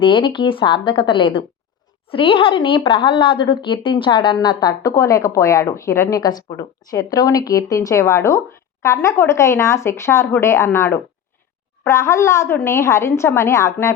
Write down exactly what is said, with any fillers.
దేనికి సార్థకత లేదు. శ్రీహరిని ప్రహ్లాదుడు కీర్తించాడన్న తట్టుకోలేకపోయాడు హిరణ్యకశిపుడు. శత్రువుని కీర్తించేవాడు కన్న కొడుకైన శిక్షార్హుడే అన్నాడు. ప్రహ్లాదుడిని హరించమని ఆజ్ఞాపించాడు.